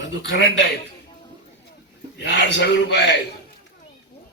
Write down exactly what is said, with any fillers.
ಅದು ಕರೆಂಟ್ ಆಯ್ತು, ಎರಡು ಸಾವಿರ ರೂಪಾಯಿ ಆಯ್ತು.